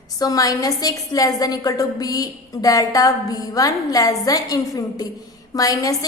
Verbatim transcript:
So minus x less than equal to b delta v one less than infinity. Minus